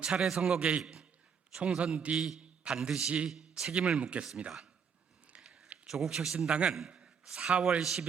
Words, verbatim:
차례 선거 개입, 총선 뒤 반드시 책임을 묻겠습니다. 조국혁신당은 사월 십일